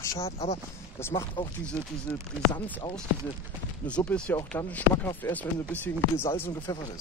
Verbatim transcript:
Schaden, aber das macht auch diese, diese Brisanz aus. Diese, eine Suppe ist ja auch dann schmackhaft, erst wenn sie ein bisschen gesalzen und gepfeffert ist.